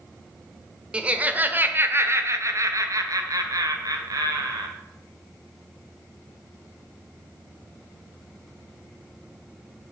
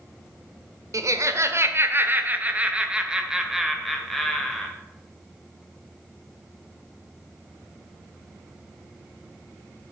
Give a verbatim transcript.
(no speech)